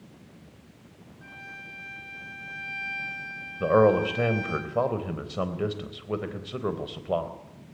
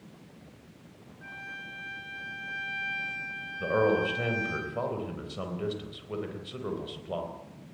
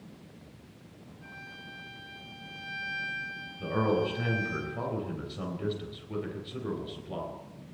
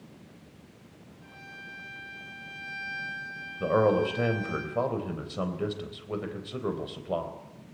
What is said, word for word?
The Earl of Stamford followed him at some distance with a considerable supply.